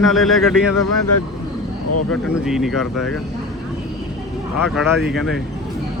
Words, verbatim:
ਨਾਲੇ ਲੈ ਗੱਡੀਆਂ ਤਾਂ ਮੈਂ ਉਹ ਕੱਟਣ ਨੂੰ ਜੀ ਨਹੀਂ ਕਰਦਾ ਹੈਗਾ। ਆਹ ਖੜਾ ਜੀ ਕਹਿੰਦੇ